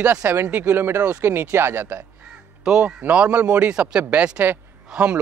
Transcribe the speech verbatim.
सीधा seventy kilometre उसके नीचे आ जाता है। तो नॉर्मल मोड ही सबसे बेस्ट है हम